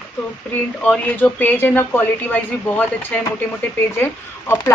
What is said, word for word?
तो प्रिंट और ये जो पेज है ना क्वालिटी वाइज भी बहुत अच्छा है, मोटे मोटे पेज है और